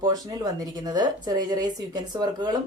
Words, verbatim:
പോർഷനിൽ വന്നിരിക്കുന്നത്. ചെറിയ ചെറിയ സീക്വൻസ് വർക്കുകളും